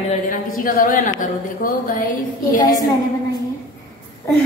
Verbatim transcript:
कर देना, किसी का करो या ना करो। देखो गाइस ये गाइस मैंने बनाई है।